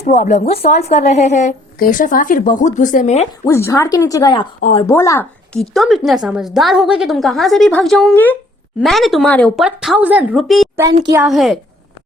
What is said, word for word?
Problem को solve कर रहे हैं। केशव फिर बहुत गुस्से में उस झाड़ के नीचे गया और बोला कि तुम इतने समझदार हो गए कि तुम कहाँ से भी भाग जाओगे। मैंने तुम्हारे ऊपर थाउजेंड रुपीज स्पेंड किया है